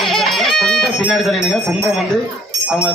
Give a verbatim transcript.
கொஞ்சம் பின்னாடி தள்ளிடுங்க. கும்பம் வந்து அவங்க